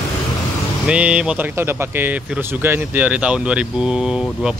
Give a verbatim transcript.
Ini motor kita udah pakai virus juga, ini dari tahun dua ribu dua puluh.